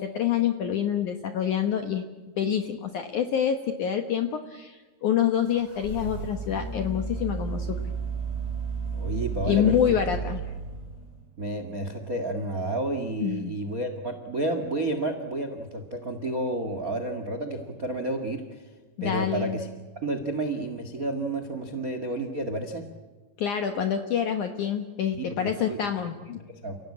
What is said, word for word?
de tres años que lo vienen desarrollando y es bellísimo. O sea, ese es, si te da el tiempo, unos dos días estarías en otra ciudad hermosísima como Sucre. Oye, Paola, y muy barata. Me, me dejaste anonadado y, y voy a tomar, voy a, voy a llamar, voy a contactar contigo ahora en un rato, que justo ahora me tengo que ir, pero Dale. para que siga hablando del tema y, y me siga dando una información de, de Bolivia, ¿te parece? Claro, cuando quieras, Joaquín, este, sí, para eso estamos.